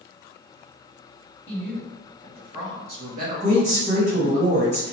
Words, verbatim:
Great spiritual rewards